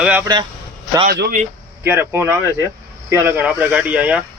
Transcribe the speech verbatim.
હવે આપણે રાહ જોવી ક્યારે ફોન આવે છે ત્યાં લગન આપણે ગાડી અહીંયા